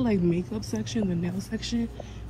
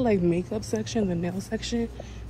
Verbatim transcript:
Like makeup section, the nail section,